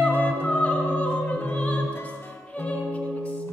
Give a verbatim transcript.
(no speech)